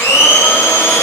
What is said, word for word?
(no speech)